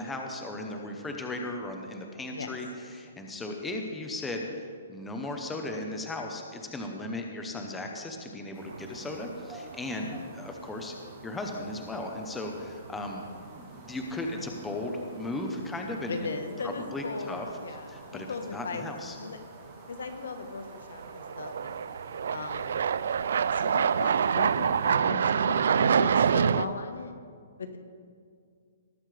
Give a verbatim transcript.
the house or in the refrigerator or on the, in the pantry. Yes. And so if you said no more soda in this house, it's going to limit your son's access to being able to get a soda, and of course your husband as well. And so um, you could, it's a bold move kind of, and it probably tough, but if it's not in the house. Because I feel the refrigerator is still, um, but